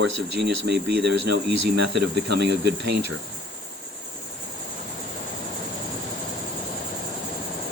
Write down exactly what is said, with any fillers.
force of genius may be, there is no easy method of becoming a good painter.